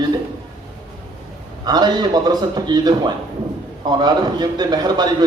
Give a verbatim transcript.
আরাইয়ে মাদ্রাসা থেকে ঈদের হয় আমার আরো হিমদে মেহরবানি